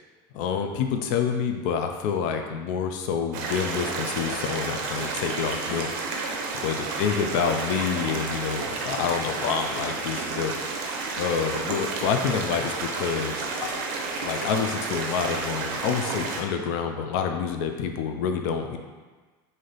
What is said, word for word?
Um, people telling me, but I feel like more so them listening to the song and kind of take it off them. But the thing about me is, you know, I don't know why I'm like this, but uh, well, well, I think I'm like this because like I listen to a lot of um, I would say underground, but a lot of music that people really don't